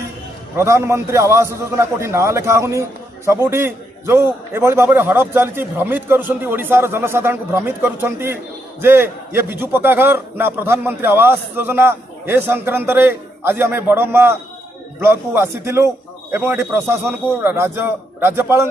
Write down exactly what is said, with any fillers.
प्रधानमंत्री आवास योजना कोठी ना लेखा होनी सबुठी जो एभली भाव में हड़प चली भ्रमित करुछंती ओडिशार जनसाधारण को भ्रमित करुछंती जे ये बिजु पक्का घर ना प्रधानमंत्री आवास योजना ए संक्रांत रे आज आम बड़म्बा ब्लॉक को आसीथिलु एवं एटी प्रशासन को राज्य राज्यपाल